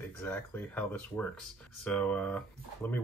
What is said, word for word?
exactly how this works. So uh, let me